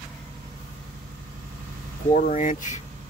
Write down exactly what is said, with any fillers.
quarter inch